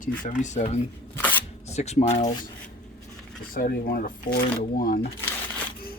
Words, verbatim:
nineteen seventy-seven, six miles. Decided he wanted a four into one.